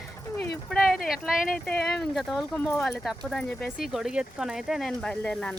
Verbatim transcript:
ఇప్పుడైతే ఎట్లా అయినా అయితే ఇంకా తోలుకొని పోవాలి తప్పదని చెప్పేసి గొడుగు ఎత్తుకొని అయితే నేను బయలుదేరినాను.